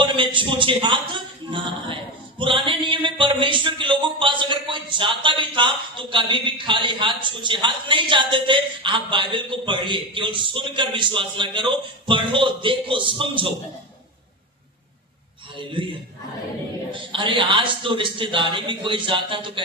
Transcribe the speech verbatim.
में छूछे हाथ ना आए। पुराने नियम में परमेश्वर के लोगों के पास अगर कोई जाता भी था तो कभी भी खाली हाथ छूछे हाथ नहीं जाते थे। आप बाइबल को पढ़िए, केवल सुनकर विश्वास ना करो, पढ़ो, देखो, समझो। हालेलुया। अरे आज तो रिश्तेदारी भी कोई जाता तो